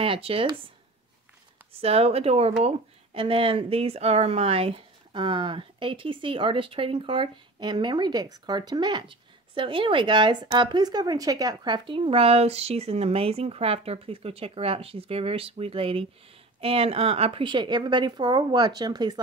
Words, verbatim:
matches. So adorable. And then these are my uh, A T C Artist Trading Card and Memory Decks card to match. So anyway, guys, uh, please go over and check out Crafting Rose. She's an amazing crafter. Please go check her out. She's a very, very sweet lady. And uh, I appreciate everybody for watching. Please like